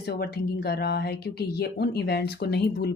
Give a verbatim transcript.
से ओवरथिंकिंग कर रहा है, क्योंकि ये उन इवेंट्स को नहीं भूल